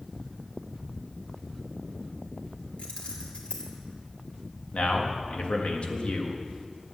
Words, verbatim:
Now, it remains with you.